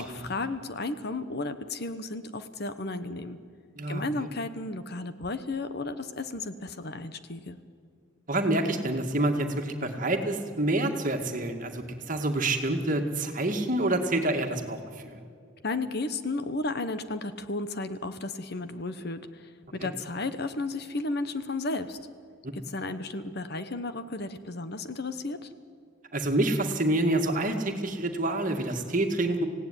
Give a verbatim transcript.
Fragen zu Einkommen oder Beziehung sind oft sehr unangenehm. Ja, okay. Gemeinsamkeiten, lokale Bräuche oder das Essen sind bessere Einstiege. Woran merke ich denn, dass jemand jetzt wirklich bereit ist, mehr zu erzählen? Also gibt es da so bestimmte Zeichen oder zählt da eher das Bauchgefühl? Kleine Gesten oder ein entspannter Ton zeigen oft, dass sich jemand wohlfühlt. Mit der Okay. Zeit öffnen sich viele Menschen von selbst. Gibt es Mhm. denn einen bestimmten Bereich in Marokko, der dich besonders interessiert? Also mich faszinieren ja so alltägliche Rituale wie das Teetrinken